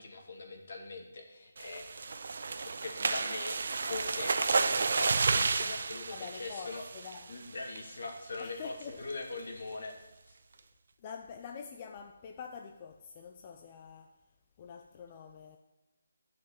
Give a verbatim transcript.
ma fondamentalmente è bravissima, sono le cozze crude col limone. La, da me si chiama pepata di cozze, non so se ha un altro nome.